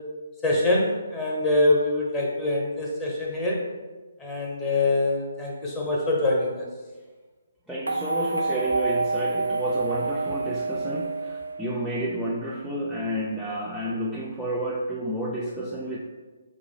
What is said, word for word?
session, and uh, we would like to end this session here. And uh, thank you so much for joining us. Thank you so much for sharing your insight. It was a wonderful discussion. You made it wonderful, and uh, I am looking forward to more discussion with